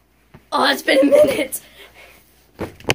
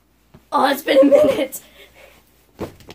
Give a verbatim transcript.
Oh, it's been a minute.